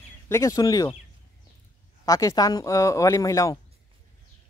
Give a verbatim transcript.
लेकिन सुन लियो पाकिस्तान वाली महिलाओं,